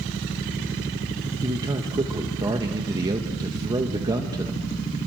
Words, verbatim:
He returned quickly, darting into the open to throw the gun to them.